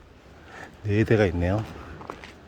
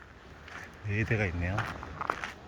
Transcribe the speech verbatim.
네 대가 있네요.